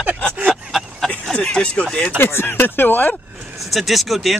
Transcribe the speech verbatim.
It's a disco dance party. It's, what? It's a disco dance